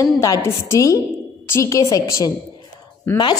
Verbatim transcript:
that is the G K section. Match